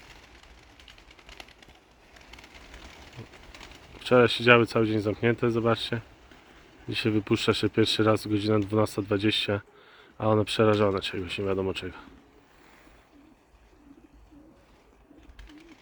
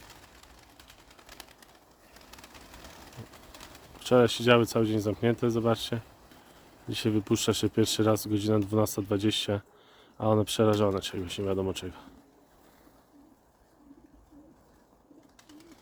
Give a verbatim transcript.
Wczoraj siedziały cały dzień zamknięte, zobaczcie. Dzisiaj wypuszcza się pierwszy raz, godzina dwunasta dwadzieścia, a one przerażone czegoś, nie wiadomo czego.